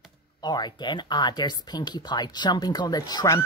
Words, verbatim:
Alright then, uh, there's Pinkie Pie jumping on the trampoline.